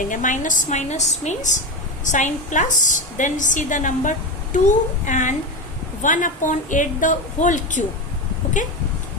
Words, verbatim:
Minus minus means sign plus, then see the number two and one upon eight the whole cube. Okay,